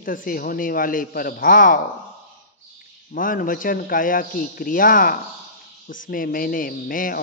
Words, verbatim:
से होने वाले प्रभाव, मन वचन काया की क्रिया, उसमें मैंने मैं